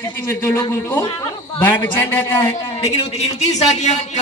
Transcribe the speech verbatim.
में दो लोग उनको बारह बेचैन रहता है, लेकिन वो तीन तीन शादियां